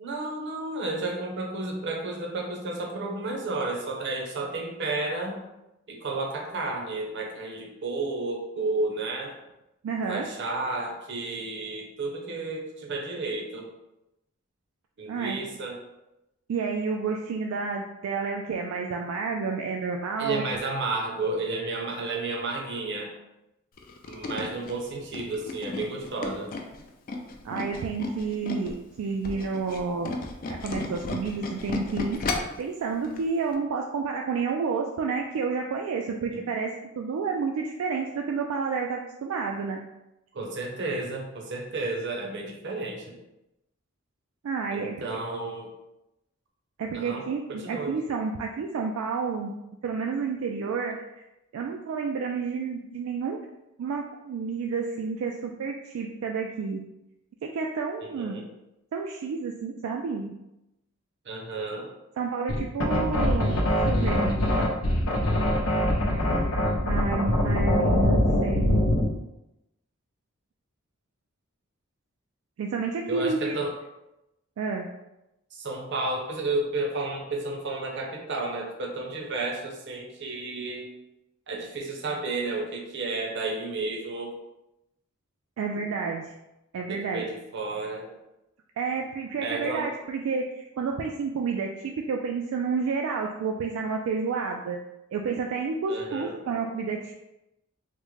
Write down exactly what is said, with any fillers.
Não, não, a gente já compra cozi- pré-cozida para cozinhar só por algumas horas. Só, a gente só tempera e coloca a carne. Vai carne de porco, né? Vai Aham. charque, tudo que, que tiver direito. Ai. Linguiça. E aí o gostinho da, dela é o quê? É mais amargo? É Ele é normal? mais amargo, ele é meio, ama- ela é meio amarguinha. Mas no bom sentido, assim, é bem gostosa. Ah, eu tenho que, que ir no. Já começou sobre isso, tenho que ir pensando que eu não posso comparar com nenhum gosto, né? Que eu já conheço, porque parece que tudo é muito diferente do que o meu paladar está acostumado, né? Com certeza, com certeza. É bem diferente. Ah, é, Então. é porque aqui, Aham, aqui em continua. São, aqui em São Paulo, pelo menos no interior, eu não tô lembrando de, de nenhuma comida assim que é super típica daqui. Porque que é tão, Uhum. tão X assim, sabe? Aham. São Paulo é tipo. Deixa eu ver. Ai, ai, amigo, não sei. Principalmente aqui Eu no acho que é interior. tão. Ah, São Paulo, eu eu falando, pensando falando na capital, né? Tipo, é tão diverso assim que é difícil saber, né? O que que é daí mesmo, o é verdade. É que que vem verdade. de fora. É, pi- pior que é É verdade, igual. porque quando eu penso em comida típica, eu penso num geral. Tipo, eu vou pensar numa feijoada. Eu penso até em cuscuz, que Aham. é uma comida típica.